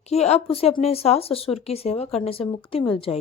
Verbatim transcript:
कि अब उसे अपने सास ससुर की सेवा करने से मुक्ति मिल जाएगी।